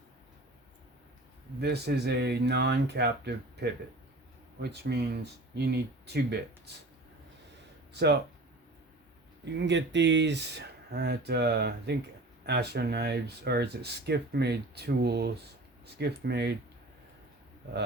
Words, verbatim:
this is a non-captive pivot, which means you need two bits. So you can get these at uh, I think Astro Knives, or is it Skiff Made Tools? Skiff Made